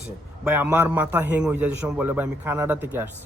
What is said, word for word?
ভাই আমার মাথা হ্যাং হয়ে যায় যে সময় বলে ভাই আমি কানাডা থেকে আসছি।